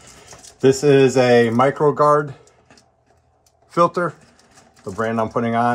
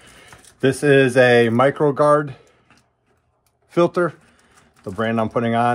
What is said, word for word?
This is a MicroGuard filter, the brand I'm putting on.